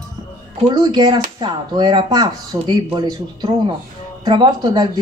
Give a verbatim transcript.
Colui che era stato, era parso debole sul trono, travolto dal